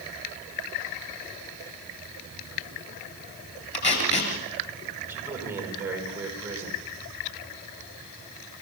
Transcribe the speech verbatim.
She put me in a very queer prison.